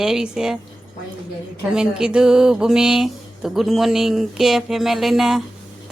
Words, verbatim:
એવી છે ભૂમિને કીધું ભૂમિ તો ગુડ મોર્નિંગ કે ફેમિલીને